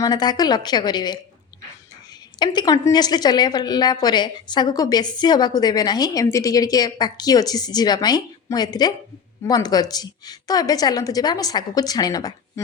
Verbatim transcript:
ମାନେ ତାହାକୁ ଲକ୍ଷ୍ୟ କରିବେ। ଏମିତି କଣ୍ଟିନ୍ୟୁଅସ୍ଲି ଚଲାଇଲା ପରେ ଶାଗକୁ ବେଶୀ ହେବାକୁ ଦେବେ ନାହିଁ। ଏମିତି ଟିକେ ଟିକେ ବାକି ଅଛି ସିଝିବା ପାଇଁ, ମୁଁ ଏଥିରେ ବନ୍ଦ କରିଛି। ତ ଏବେ ଚାଲନ୍ତୁ ଯିବା ଆମେ ଶାଗକୁ ଛାଣି ନେବା।